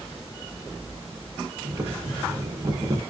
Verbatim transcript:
(no speech)